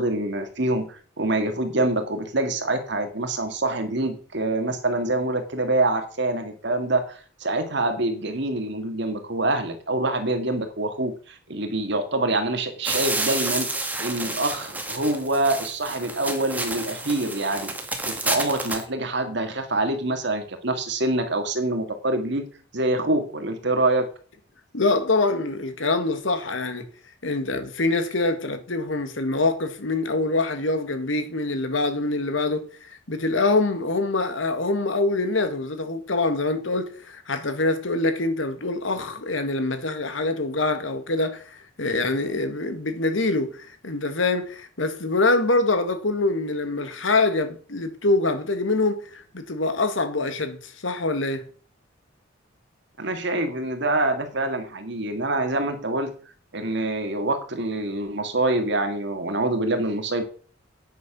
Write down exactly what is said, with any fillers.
فيهم وما يقفوش جنبك، وبتلاقي ساعتها مثلا صاحب ليك مثلا زي ما بقول لك كده بايع خانك الكلام ده، ساعتها بيبقى مين اللي موجود جنبك؟ هو اهلك. اول واحد بيقف جنبك هو اخوك، اللي بيعتبر يعني انا شايف دايما ان الاخ هو الصاحب الاول والاخير. يعني في عمرك ما هتلاقي حد هيخاف عليك مثلا كفي نفس سنك او سن متقارب ليك زي اخوك، ولا انت ايه رايك؟ لا طبعا الكلام ده صح. يعني انت في ناس كده بترتبهم في المواقف، من اول واحد يقف جنبيك، من اللي بعده، من اللي بعده، بتلاقيهم هم هم اول الناس، وبالذات اخوك طبعا زي ما انت قلت. حتى في ناس تقول لك انت بتقول اخ يعني لما تحكي حاجه توجعك او كده يعني بتناديله، انت فاهم. بس بناء برضه على ده كله ان لما الحاجه اللي بتوجع بتجي منهم بتبقى اصعب واشد، صح ولا ايه؟ انا شايف ان ده ده فعلا حقيقي، ان انا زي ما انت قلت ان وقت المصايب يعني ونعوذ بالله من المصايب